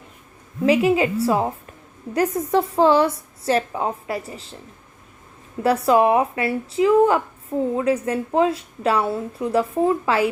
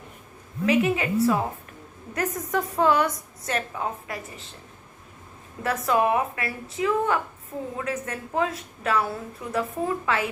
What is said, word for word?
making it soft. This is the first step of digestion. The soft and chew up food is then pushed down through the food pipe